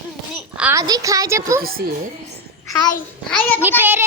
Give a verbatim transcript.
ఆది హాయ్ చెప్పు hi hi నీ పేరు